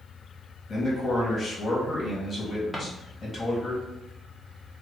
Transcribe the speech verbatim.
Then the coroner swore her in as a witness and told her